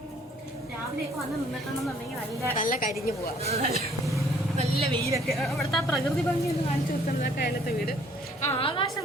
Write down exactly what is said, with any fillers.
രാവിലെ വന്ന് നിന്നിട്ടുണ്ടെന്നുണ്ടെങ്കിൽ നല്ല നല്ല കരിഞ്ഞു പോവാം. നല്ല വെയിലൊക്കെ. അവിടുത്തെ ആ പ്രകൃതി ഭംഗി ഒന്ന് കാണിച്ചു കൊടുക്കുന്നത്. കയലത്തെ വീട്. ആ ആകാശം